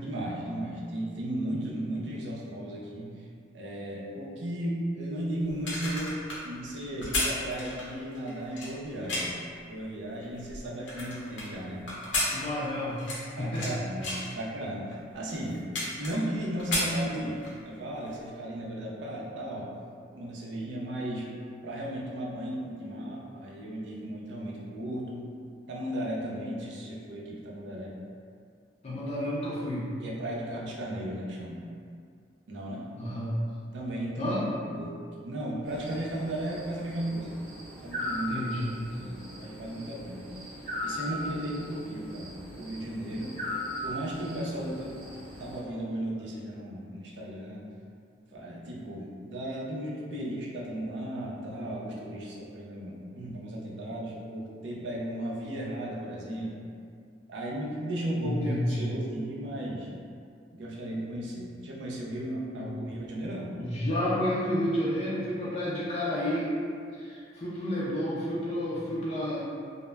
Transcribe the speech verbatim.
Demais, demais. Tem tem muito muitos softballs aqui. Eh, o que eu não indico muito você ir atrás de nadar em boa viagem. Boa viagem, você sabe a cama que tem já, né? Não, bacana, bacana. Assim, não que então você vai abrir, vale, você ficar ali na beira da praia e tal, tomando a cervejinha, mas para realmente tomar banho de mar, aí eu indico muito realmente o Porto, Tamandaré também, não sei se você foi aqui para Tamandaré, Tamandaré eu nunca fui. que é Praia do Ca- de Carneiro, né, que chama. Não, né? Aham. Também, Hã? também. O- Não, praticamente Tamandaré é quase a mesma coisa. São muito bonitos. Entendi. Aí vale muito a pena. Esse ano eu queria ter ido pro Rio, cara. Pro Rio de Janeiro. Por mais que o pessoal tá- tava vendo algumas notícias já no, no Instagram, fa- tipo, da, do número de peritos que tá tendo lá, tal, os turistas sofrendo alguns atentados, por ter pego uma via errada, por exemplo. Aí me deixou um pouco Entendi. receoso de ir, mas gostaria de conhecer. Já conheceu o Rio, não? Ah, o Rio de Janeiro, não? Já conheci o Rio de Janeiro, fui pra Praia de Caraí, fui pro Leblon, fui pro, fui pra